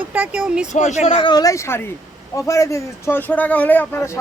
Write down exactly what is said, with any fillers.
কেউ মিস করবেন না। ছয়শো টাকা হলেই শাড়ি অফারে দিয়ে দিচ্ছি, ছয়শো টাকা হলেই আপনারা